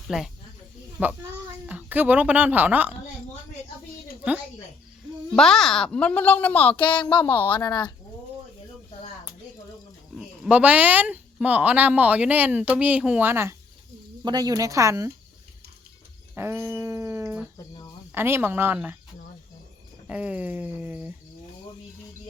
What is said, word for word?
เลยบอกคือบ่ลงไปนอนเผาเนาะบ้ามันมันลงในหม้อแกงบ้าหม้อน่ะนะบ่แม่นหม้อน่ะหม้ออยู่แน่นตัวมีหัวน่ะบ่ได้อยู่ในขันเอออันนี้หม้องนอนน่ะเออ